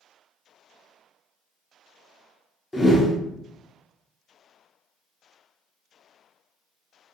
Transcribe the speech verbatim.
(no speech)